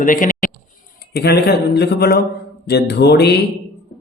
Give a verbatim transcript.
তো দেখে নিই, এখানে লেখা লিখে বলো যে ধরি